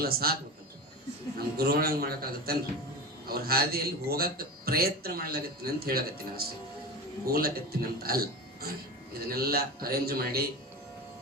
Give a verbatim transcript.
ಸಾಕ್ಬೇಕಲ್ರಿ ನಮ್ಮ ಗುರುಗಳಂಗೆ ಮಾಡೋಕ್ಕಾಗತ್ತೇನ್ರಿ ಅವ್ರ ಹಾದಿಯಲ್ಲಿ ಹೋಗಕ್ಕೆ ಪ್ರಯತ್ನ ಮಾಡ್ಲಾಗತ್ತೀನಿ ಅಂತ ಹೇಳಕತ್ತೀನಿ ಅಷ್ಟೇ, ಹೋಗ್ಲಕತ್ತೀನಿ ಅಂತ ಅಲ್ಲ. ಇದನ್ನೆಲ್ಲ ಅರೇಂಜ್ ಮಾಡಿ